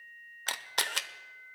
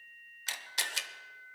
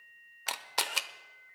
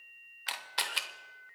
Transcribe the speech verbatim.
(no speech)